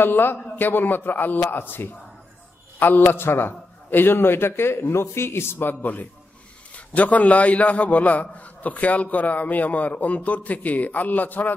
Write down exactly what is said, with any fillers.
আল্লাহ কেবলমাত্র আল্লাহ আছে, আল্লাহ ছাড়া। এই জন্য এটাকে নফি ইসবাত বলে। যখন লা ইলাহা বলা তো খেয়াল করা আমি আমার অন্তর থেকে আল্লাহ ছাড়া